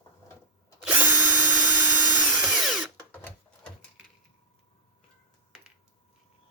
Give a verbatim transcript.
(no speech)